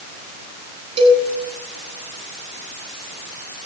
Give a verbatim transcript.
(no speech)